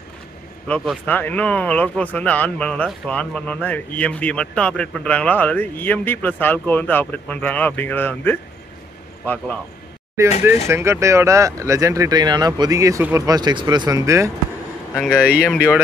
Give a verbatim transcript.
Logos தான். இன்னும் logos வந்து ஆன் பண்ணலை. ஸோ ஆன் பண்ணோன்னா இஎம்டி மட்டும் ஆப்ரேட் பண்ணுறாங்களா அல்லது இஎம்டி ப்ளஸ் ஆல்கோ வந்து ஆப்ரேட் பண்ணுறாங்களா அப்படிங்கிறத வந்து பார்க்கலாம். இது வந்து செங்கோட்டையோட legendary ட்ரெயினான Pothigai super fast express வந்து அங்கே இஎம்டியோட